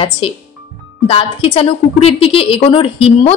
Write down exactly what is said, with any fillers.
আছে। দাঁত খেঁচানো কুকুরের দিকে এগোনোর হিম্মত